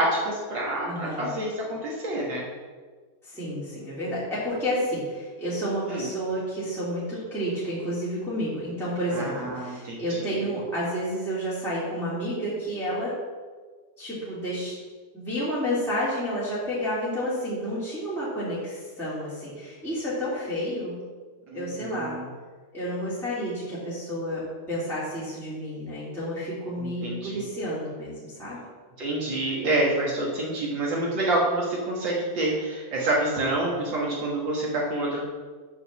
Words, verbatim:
Práticas pra pra fazer Uhum. isso acontecer, né. Sim, sim, é verdade. É porque, assim, eu sou uma Hum. pessoa que sou muito crítica, inclusive comigo. Então, por exemplo, Ah, eu entendi. tenho às vezes eu já saí com uma amiga que ela, tipo, deix via uma mensagem, ela já pegava. Então, assim, não tinha uma conexão, assim. Isso é tão feio, eu sei lá, Uhum. eu não gostaria de que a pessoa pensasse isso de mim, né, então eu fico me Entendi. policiando mesmo, sabe. Entendi. É, faz todo sentido, mas é muito legal que você consegue ter essa visão, principalmente quando você tá com outra